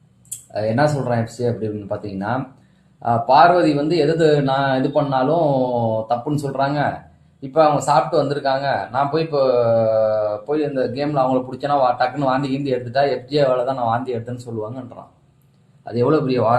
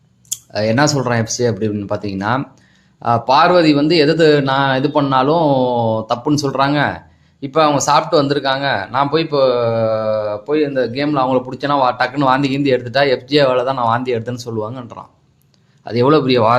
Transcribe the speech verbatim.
என்ன சொல்கிறேன் எஃப்சி அப்படின்னு பார்த்தீங்கன்னா, பார்வதி வந்து எது நான் இது பண்ணாலும் தப்புன்னு சொல்கிறாங்க. இப்போ அவங்க சாப்பிட்டு வந்திருக்காங்க, நான் போய் இப்போ போய் இந்த கேமில் அவங்கள பிடிச்சேன்னா டக்குன்னு வாந்தி கீந்தி எடுத்துட்டா எஃப்ஜிஏவால் தான் நான் வாந்தி எடுத்தேன்னு சொல்லுவாங்கன்றான். அது எவ்வளோ பெரிய வா